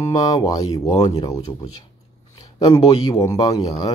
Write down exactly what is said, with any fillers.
삼마 와이 원이라고 줘보자. 그다음 뭐 이 원방이야.